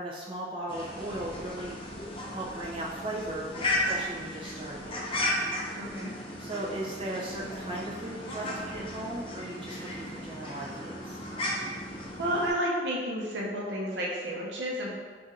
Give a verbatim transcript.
A small bottle of oil really help bring out flavor, especially when you just start it. So is there a certain kind of food you'd like to eat at home, or are you just looking for general ideas? Well, I like making simple things like sandwiches of